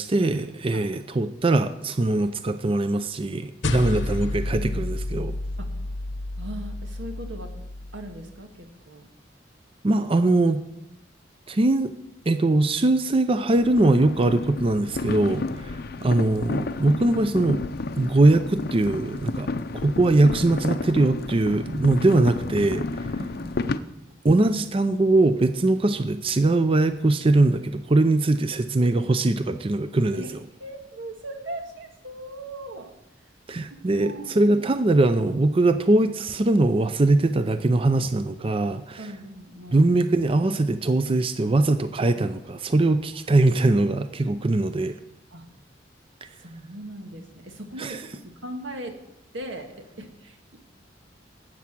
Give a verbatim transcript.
して、えー通ったらそのまま使ってもらいますし、ダメだったらもう一回帰ってくるんですけど、あ、あー、そういうことがあるんですか、結構。まあ、あの、点、えっと、修正が入るのはよくあることなんですけど、あの、僕の場合、その、誤訳っていう、なんか、ここは訳し間違ってるよっていうのではなくて、同じ単語を別の箇所で違う和訳をしてるんだけど、これについて説明が欲しいとかっていうのが来るんですよ。で、それが単なるあの僕が統一するのを忘れてただけの話なのか、文脈に合わせて調整してわざと変えたのか、それを聞きたいみたいなのが結構来るので、あ、そうなんですね。そこで考えて